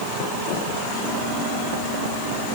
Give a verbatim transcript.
(no speech)